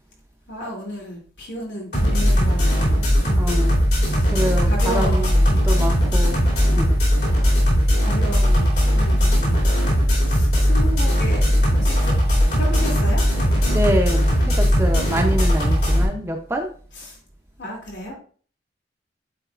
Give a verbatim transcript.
아, 오늘 비 오는 어, 그 바람도 많고 스무고개 해보셨어요? 네, 해봤어요. 많이는 아니지만 몇 번? 아, 그래요?